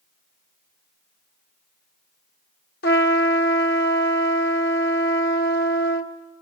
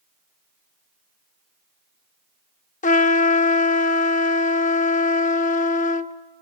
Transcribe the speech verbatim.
(no speech)